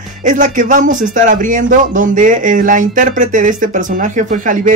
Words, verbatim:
es la que vamos a estar abriendo, donde eh, la intérprete de este personaje fue Halle Berry.